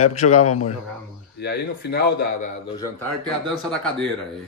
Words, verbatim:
Na época que jogava amor. Jogava amor. E aí no final da, da, do jantar tem a dança da cadeira aí.